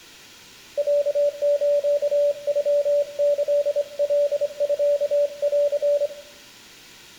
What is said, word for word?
(no speech)